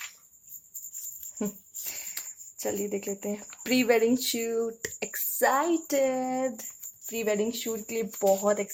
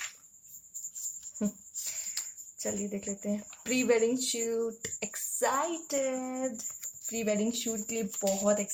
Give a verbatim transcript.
चलिए देख लेते हैं pre wedding shoot. Excited, pre wedding shoot के लिए बहुत